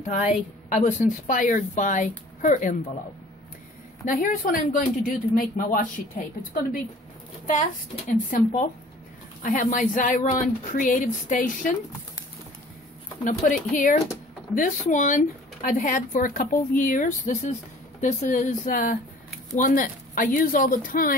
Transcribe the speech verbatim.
I, I was inspired by her envelope. Now here's what I'm going to do to make my washi tape. It's going to be fast and simple. I have my Xyron Creative Station. I'm going to put it here. This one I've had for a couple of years. This is, this is uh, one that I use all the time.